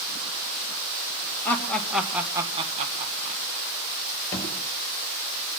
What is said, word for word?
(no speech)